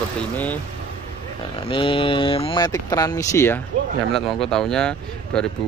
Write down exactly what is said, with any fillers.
Seperti ini. Nah, ini matic transmisi ya. Ya melihat monggo tahunnya dua ribu